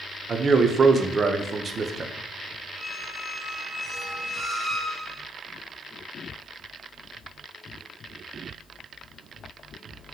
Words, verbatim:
I'm nearly frozen driving from Smithtown.